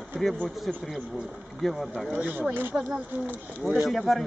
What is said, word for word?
Требуют, все требуют. Где вода? Где вода?